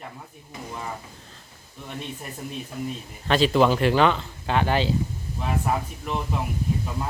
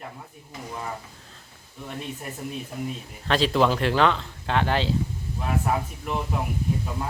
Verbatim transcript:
จำมาสิหัวเอออันนี้ใส่สำนีสำนีเลยห้าสิบตวงถึงเนาะกะได้ว่าสามสิบโลต้องเฮ็ดประมาณ